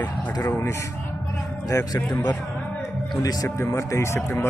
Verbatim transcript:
আঠেরো উনিশ যাই হোক সেপ্টেম্বর উনিশ সেপ্টেম্বর তেইশ সেপ্টেম্বর